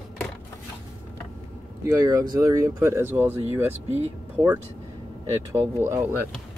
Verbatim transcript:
You got your auxiliary input as well as a U S B port and a twelve volt outlet.